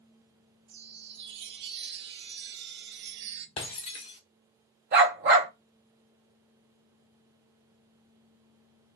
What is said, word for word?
(no speech)